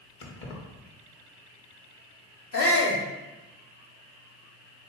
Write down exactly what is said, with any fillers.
(no speech)